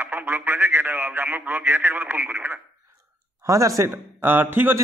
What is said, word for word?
ଆପଣ ବ୍ଲକ ପଳେଇ ଆସିବେ, ଗେଟ୍ ଆମ ବ୍ଲକ ଗେଟ୍ ସାଇଡ୍ ମୋତେ ଫୋନ୍ କରିବେ ହେଲା। ହଁ ସାର୍, ସେଇଟା ଠିକ୍ ଅଛି